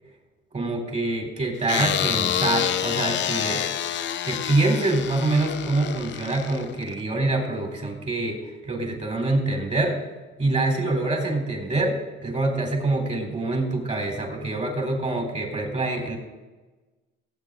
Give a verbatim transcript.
como que que te haga pensar, o sea, que que pienses más o menos cómo funciona como que el guión y la producción, que lo que te está dando a entender, y la vez si lo logras entender, es cuando te hace como que el boom en tu cabeza, porque yo me acuerdo como que, por ejemplo, en,